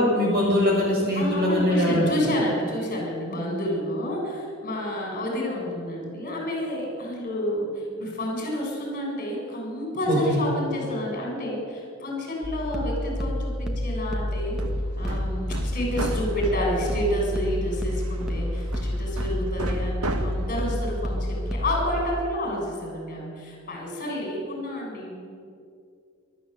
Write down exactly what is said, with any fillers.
మీ బంధువుల్లో గాని, స్నేహితుల్లో అవును. గాని చూసాను. ఎవరైనా? చూసానండి. చూసానండి. బంధువుల్లో మా వదిన ఉంటుందండి. ఆమె అసలు ఇప్పుడు ఫంక్షన్ ఒస్తుందంటే కంపల్సరీ ఓకే. షాపింగ్ చేస్తదండి. అంటే ఫంక్షన్‌లో వ్యక్తిత్వం చూపించేలా అంటే ఆహ్, స్టేటస్ చూపెట్టాలి. స్టేటస్ ఈ డ్రెస్ ఏసుకుంటే స్టేటస్ పెరుగుతది అన్నట్టు అందరొస్తారు ఫంక్షన్‌కి. ఆ పాయింట్ ఆఫ్ వ్యూలో ఆలోచిస్తదండి ఆమె. పైసలు లేకున్నా అండి